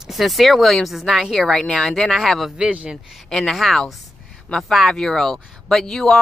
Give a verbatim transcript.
Sincere Williams is not here right now. And then I have a vision in the house, my five-year-old. But you all